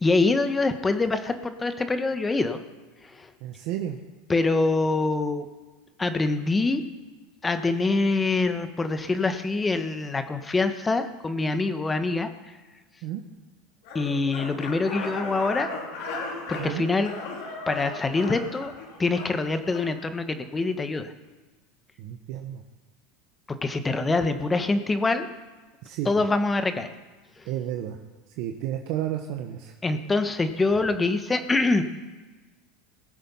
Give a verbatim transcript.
Y he ido yo después de pasar por todo este periodo, yo he ido. ¿En serio? Pero aprendí a tener, por decirlo así, el, la confianza con mi amigo o amiga. ¿Mm? Y lo primero que yo hago ahora, porque al final, para salir de esto, tienes que rodearte de un entorno que te cuide y te ayude. Entiendo. Porque si te rodeas de pura gente igual, sí, todos vamos a recaer. Es verdad, sí, tienes toda la razón en eso. Entonces yo lo que hice